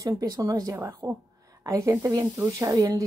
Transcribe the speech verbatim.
empiezo uno desde abajo. Hay gente bien trucha, bien